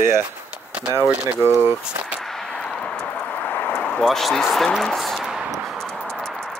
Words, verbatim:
Yeah, now we're gonna go wash these things.